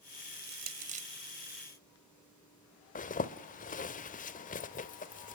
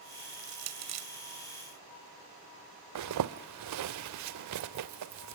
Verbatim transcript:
(no speech)